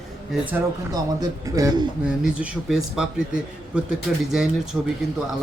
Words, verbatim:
এছাড়াও কিন্তু আমাদের নিজস্ব পেজ পাপড়িতে প্রত্যেকটা ডিজাইনের ছবি কিন্তু